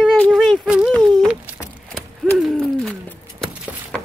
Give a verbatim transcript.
Ran away from me. Hmm.